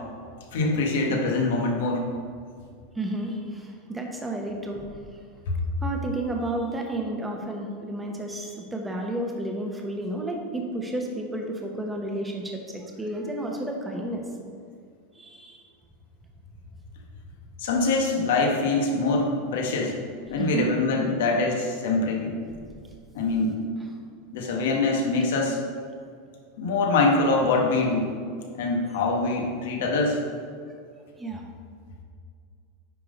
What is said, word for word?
We appreciate the present moment more. Mm-hmm. That's a very true. Uh, thinking about the end often reminds us of the value of living fully, no? Like it pushes people to focus on relationships, experience, and also the kindness. Some says life feels more precious when we Mm-hmm. remember that it's temporary. I mean, this awareness makes us more mindful of what we do and how we treat others. Yeah.